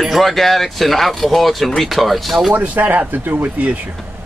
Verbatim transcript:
drug addicts and alcoholics and retards. Now what does that have to do with the issue?